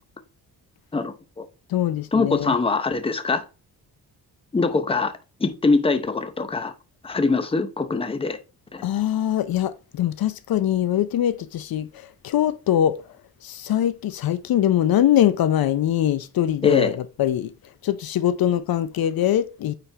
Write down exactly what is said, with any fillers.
なるほど。そうですともこさんね。はあれですか？どこか行ってみたいところとかあります国内で？ああ、いや、でも確かに言われてみると私、京都、最近、最近でも何年か前に一人でやっええ、ぱりちょっと仕事の関係で行っ